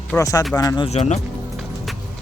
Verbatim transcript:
প্রসাদ বানানোর জন্য।